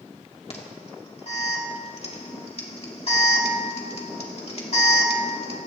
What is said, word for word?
(no speech)